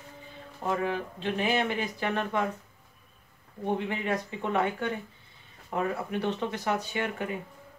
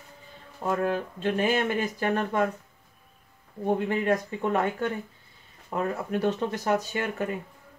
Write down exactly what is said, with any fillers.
और जो नए हैं मेरे इस चैनल पर वो भी मेरी रेसिपी को लाइक करें और अपने दोस्तों के साथ शेयर करें।